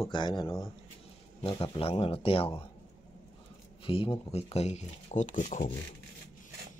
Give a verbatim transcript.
một cái là nó nó gặp nắng là nó teo, phí mất một cái cây cốt cực khủng.